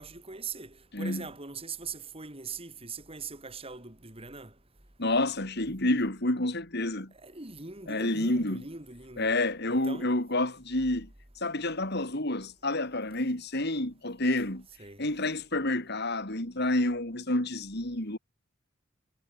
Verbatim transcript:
gosto de conhecer. Por é. exemplo, eu não sei se você foi em Recife, você conheceu o Castelo do, dos Brenan? Nossa, achei incrível, fui com certeza. É lindo, é lindo, lindo, lindo. lindo. É, eu, então... eu gosto de, sabe, de andar pelas ruas aleatoriamente, sem roteiro, Sei. entrar em supermercado, entrar em um restaurantezinho,